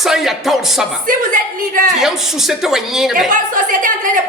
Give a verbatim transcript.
Sans y attendre ça va. Si vous êtes leader, et votre société est en train de